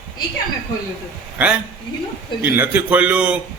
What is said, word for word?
એ કેમ ખોલ્યું? હે? એ નથી ખોલ્યું.